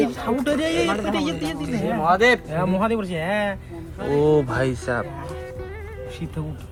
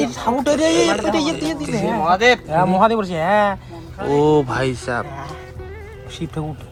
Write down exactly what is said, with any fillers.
মহাদেব মহাদেব বলছি। হ্যাঁ ও ভাই সাহেব শিব ঠাকুর